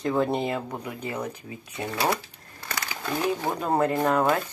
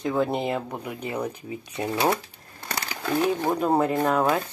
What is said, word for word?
Сегодня я буду делать ветчину и буду мариновать